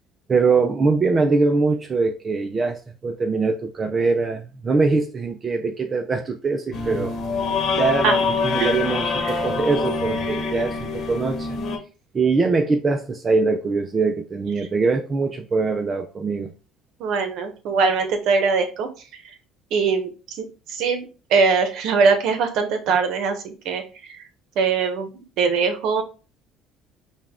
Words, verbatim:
Pero muy bien, me alegro mucho de que ya estás por terminar tu carrera. No me dijiste en qué, de qué tratas tu tesis, pero ya después hablaremos un poco de eso porque ya es un poco noche. Y ya me quitaste ahí la curiosidad que tenía. Te agradezco mucho por haber hablado conmigo. Bueno, igualmente te agradezco. Y sí, sí, eh, la verdad que es bastante tarde, así que te, te dejo